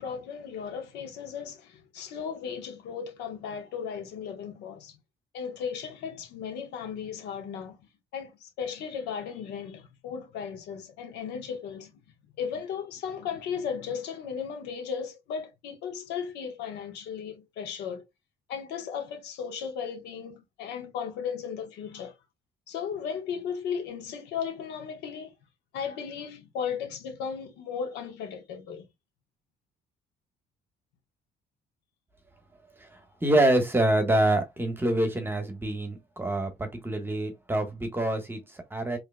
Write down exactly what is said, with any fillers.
problem Europe faces is slow wage growth compared to rising living costs. Inflation hits many families hard now, and especially regarding rent, food prices, and energy bills. Even though some countries adjusted minimum wages, but people still feel financially pressured, and this affects social well being and confidence in the future. So, when people feel insecure economically, I believe politics become more unpredictable. Yes, uh, the inflation has been uh, particularly tough because it's